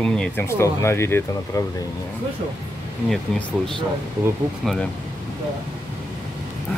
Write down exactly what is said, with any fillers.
Умнее тем, что О. обновили это направление. Слышал? Нет, не слышал. Вы пукнули? Да.